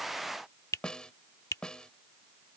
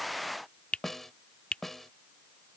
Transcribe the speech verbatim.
(no speech)